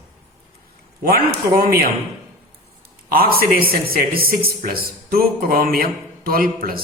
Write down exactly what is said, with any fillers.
one chromium oxidation state is six plus, two chromium twelve plus.